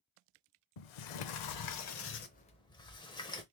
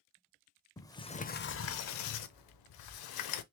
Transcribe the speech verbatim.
(no speech)